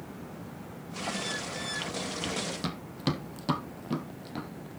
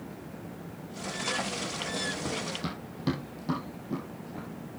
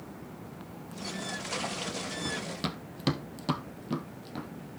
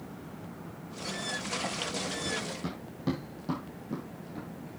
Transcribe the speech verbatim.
(no speech)